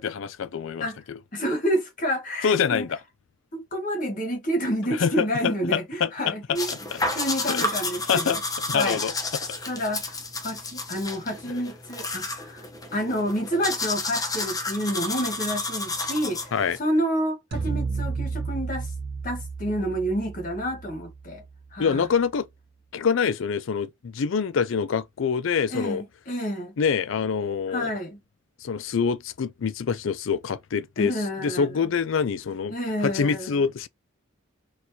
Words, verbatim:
て話かと思いましたけど。そうですか。そうじゃないんだ。そこまでデリケートにできてないので、はい、普通に食べたんですけど。なるほど。ただ、あの蜂蜜、あのミツバチを飼ってるっていうのも珍しいし、はい、その蜂蜜を給食に出す出すっていうのもユニークだなと思って。はい、いやなかなか聞かないですよね。その自分たちの学校でその、ええねあの、はい、その巣を作っミツバチの巣を飼ってて、ええ、でそこで何その、ええ、蜂蜜を